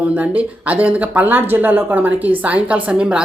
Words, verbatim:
ఉందండి. అదేవిధంగా పల్నాడు జిల్లాలో కూడా మనకి సాయంకాల సమయం